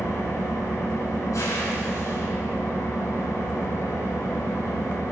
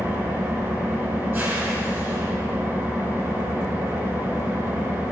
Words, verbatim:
(no speech)